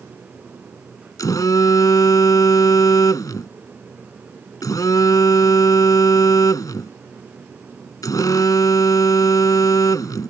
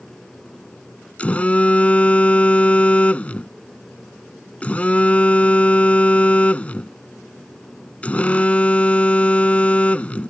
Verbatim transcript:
(no speech)